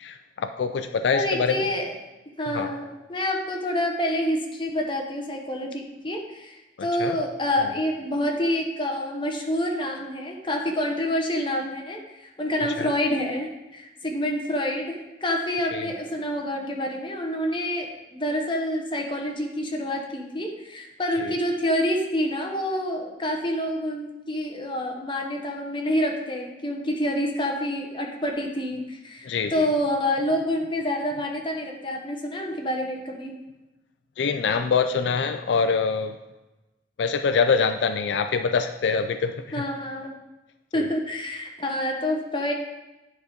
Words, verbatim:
आपको कुछ पता है तो इसके बारे में? देखिए हाँ, हाँ, मैं आपको थोड़ा पहले हिस्ट्री बताती हूँ साइकोलॉजी की। तो अच्छा। अ, हुँ, एक बहुत ही एक अ, मशहूर नाम है, काफ़ी कंट्रोवर्शियल नाम है, उनका नाम अच्छा, फ्रॉइड है, सिगमंड फ्रॉइड। काफ़ी ओके, आपने सुना होगा उनके बारे में। उन्होंने दरअसल साइकोलॉजी की शुरुआत की थी, पर जी, उनकी जो थ्योरीज़ थी ना, वो काफ़ी लोग उनकी अ, मान्यता उनमें नहीं रखते हैं कि उनकी थ्योरीज़ काफ़ी अटपटी थी। जी, तो जी। अ, लोग उन पे ज़्यादा मान्यता नहीं रखते। आपने सुना है उनके बारे में कभी? जी, नाम बहुत सुना है और अ, वैसे तो ज़्यादा जानता नहीं है, आप ही बता सकते हैं अभी तो। हाँ, हाँ। जी, अ, तो फ्रॉइड